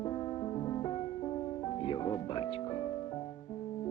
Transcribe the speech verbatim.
його батько.